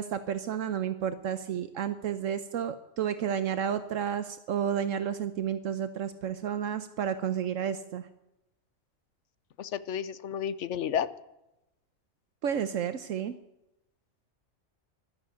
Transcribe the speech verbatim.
esta persona, no me importa si antes de esto tuve que dañar a otras o dañar los sentimientos de otras personas para conseguir a esta. O sea, tú dices como de infidelidad. Puede ser, sí.